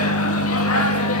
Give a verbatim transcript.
(no speech)